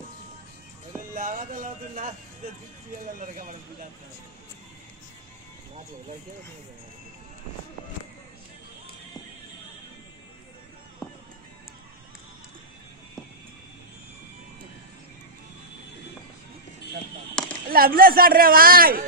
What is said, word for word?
लगा तो लो तो लास्ट ये लड़का बड़ा बुझाता है ना तो लड़के लवली सर रे भाई।